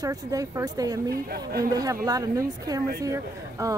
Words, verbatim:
Church today, first day of me, and they have a lot of news cameras here. Uh,